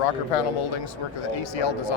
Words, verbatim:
Rocker panel moldings, work with A C L design.